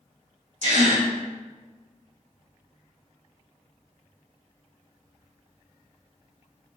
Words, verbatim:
(no speech)